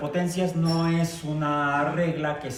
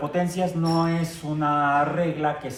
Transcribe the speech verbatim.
Potencias no es una regla que